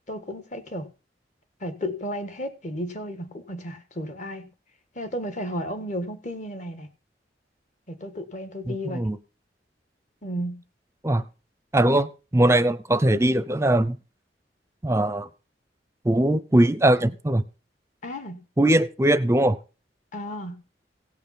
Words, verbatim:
tôi cũng sẽ kiểu phải tự plan hết để đi chơi và cũng còn chả rủ được ai. Nên là tôi mới phải hỏi ông nhiều thông tin như thế này này để tôi tự plan tôi đi vậy. Ừ. Ừ. Wow. À đúng không? Mùa này còn có thể đi được nữa là ờ, Phú Quý à nhầm không phải. À, Phú Yên, Phú Yên đúng không? à